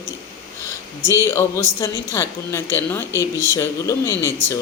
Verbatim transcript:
যে অবস্থানে থাকুন না কেন এই বিষয়গুলো মেনে চলুন।